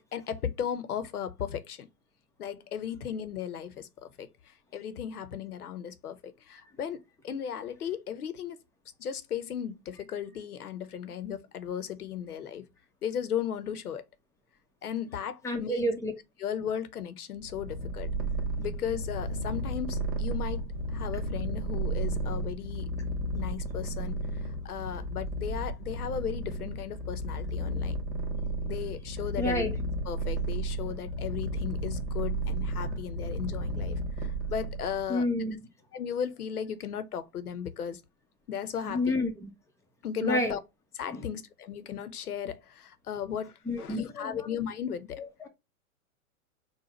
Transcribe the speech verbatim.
an epitome of uh, perfection. Like everything in their life is perfect, everything happening around is perfect, when in reality everything is just facing difficulty and different kinds of adversity in their life. They just don't want to show it, and that makes Absolutely. the real world connection so difficult. Because uh, sometimes you might have a friend who is a very nice person, uh, but they are they have a very different kind of personality online. They show that Right. everything is perfect, they show that everything is good and happy and they're enjoying life, but uh, at the Hmm. same time you will feel like you cannot talk to them because they're so happy. Hmm. You cannot Right. talk sad things to them, you cannot share uh, what you have in your mind with them.